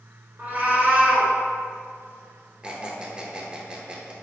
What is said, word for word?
(no speech)